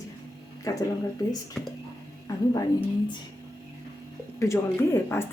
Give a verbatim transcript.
কাঁচা লঙ্কার পেস্ট আমি বানিয়ে নিয়েছি, একটু জল দিয়ে পাঁচ